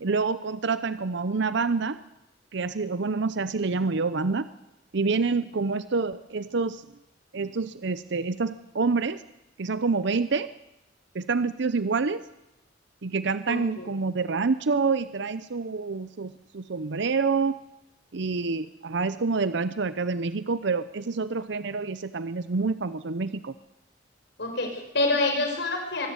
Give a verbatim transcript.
luego contratan como a una banda, que así, bueno, no sé, así le llamo yo, banda, y vienen como esto, estos, estos, este, estos hombres, que son como veinte, que están vestidos iguales, y que cantan como de rancho, y traen su, su, su sombrero, y ajá, es como del rancho de acá de México, pero ese es otro género, y ese también es muy famoso en México. Ok, pero ellos son los que